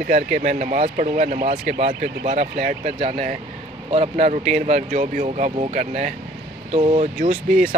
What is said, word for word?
करके मैं नमाज़ पढ़ूँगा। नमाज के बाद फिर दोबारा फ्लैट पर जाना है और अपना रूटीन वर्क जो भी होगा वो करना है। तो जूस भी